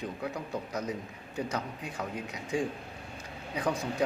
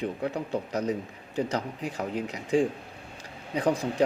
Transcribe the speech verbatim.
จู่ก็ต้องตกตะลึงจนทำให้เขายืนแข็งทื่อในความทรงจำ